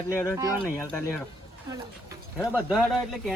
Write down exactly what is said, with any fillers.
એટલે હેડો કેવા નહીં હાલતા લેડો હેડો બધો હેડો એટલે